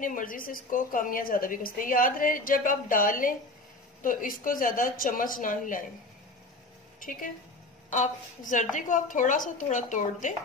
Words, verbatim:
अपनी मर्जी से इसको कम या ज्यादा भी कर सकते हैं। याद रहे जब आप डाल लें तो इसको ज्यादा चम्मच ना हिलाएं, ठीक है। आप जर्दी को आप थोड़ा सा थोड़ा तोड़ दें